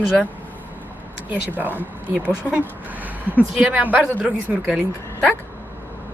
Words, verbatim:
że ja się bałam i nie poszłam. Ja miałam bardzo drogi snorkeling, tak?